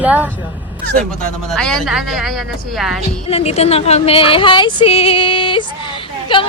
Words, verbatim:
Ayan, ayan, ayan na si Yari. Nandito na kami. Hi, sis! Come